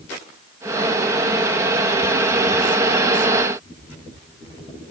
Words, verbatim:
(no speech)